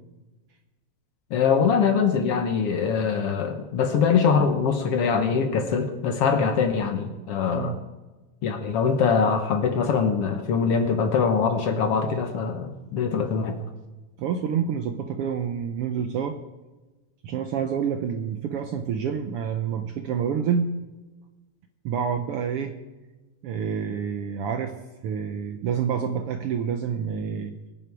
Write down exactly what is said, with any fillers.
أه والله انا بنزل يعني، أه بس بقالي شهر ونص كده يعني ايه كسلت، بس هرجع تاني يعني. أه يعني لو انت حبيت مثلا في يوم من الايام تبقى نتابع مع بعض ونشجع بعض كده، فالدنيا تبقى تمام. خلاص والله ممكن نظبطها كده وننزل سوا. عشان اصلا عايز اقول لك الفكره اصلا في الجيم، يعني لما- مشكلتي لما بنزل بقعد بقى ايه، آه، عارف، آه، لازم بقى اظبط اكلي ولازم آه،